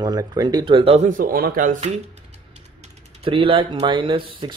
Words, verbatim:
one lakh twenty, twelve thousand. So on a calci, three lakh minus six